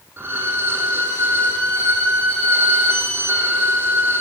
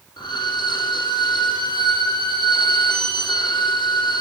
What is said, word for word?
(no speech)